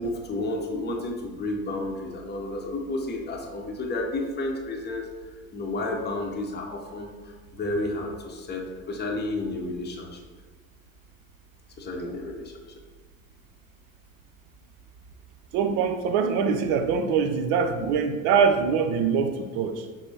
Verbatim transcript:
move to want to wanting to break boundaries and all of that. Some people see it as conflict. So there are different reasons, you know, why boundaries are often very hard to set, especially in a relationship. Especially in a relationship. Some some some person when they see that don't touch this, that's when that's what they love to touch.